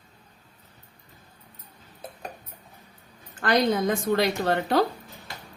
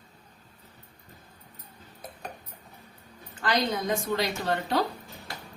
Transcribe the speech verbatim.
Oil நல்லா சூடாயிட்டு வரட்டும்.